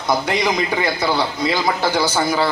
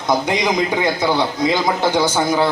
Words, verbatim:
ಹದಿನೈದು ಮೀಟರ್ ಎತ್ತರದ ಮೇಲ್ಮಟ್ಟ ಜಲಸಂಗ್ರಹ